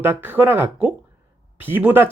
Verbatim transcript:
크거나 같고 B보다